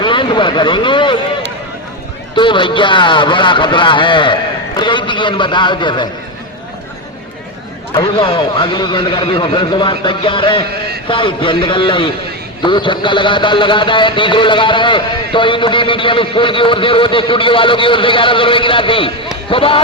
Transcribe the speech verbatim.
करेंगे तो भैया बड़ा खतरा है। गेंद बताओ जैसे अगली गेंद कर भी फिर सुबह तैयार है। साइड गेंद कर ली, दो छक्का लगातार लगाता है, तीसरे लगा रहे तो इंडो मीडियम स्कूल की ओर से रोज स्टूडियो वालों की ओर से ग्यारह सौ रुपए की राशि।